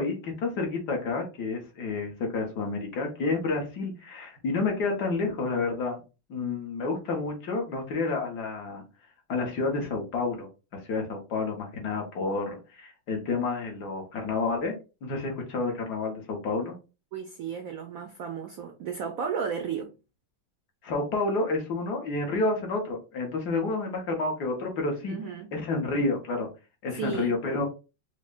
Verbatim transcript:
país que está cerquita acá, que es eh, cerca de Sudamérica, que es Brasil, y no me queda tan lejos, la verdad. Mm, me gusta mucho, me gustaría ir a la, a la ciudad de Sao Paulo, la ciudad de Sao Paulo más que nada por el tema de los carnavales. No sé si has escuchado del carnaval de Sao Paulo. Uy, sí, es de los más famosos. ¿De Sao Paulo o de Río? Sao Paulo es uno y en Río hacen otro. Entonces, algunos es más calmado que otro, pero sí, Ujú. es en Río, claro, es en Río. Sí, Pero